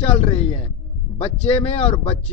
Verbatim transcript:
चल रही है बच्चे में और बच्ची